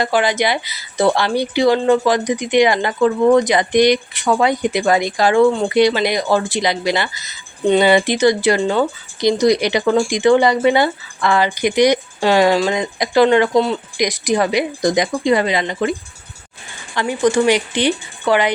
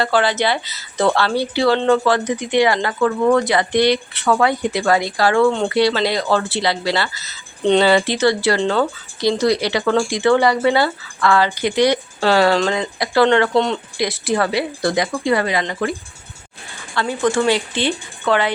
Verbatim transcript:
করা যায়। তো আমি একটি অন্য পদ্ধতিতে রান্না করব যাতে সবাই খেতে পারে, কারো মুখে মানে অরুচি লাগবে না তিতোর জন্য, কিন্তু এটা কোনো তিতও লাগবে না আর খেতে মানে একটা অন্যরকম টেস্টি হবে। তো দেখো কিভাবে রান্না করি। আমি প্রথমে একটি কড়াই